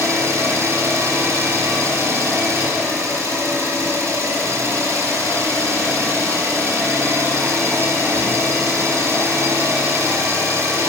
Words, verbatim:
(no speech)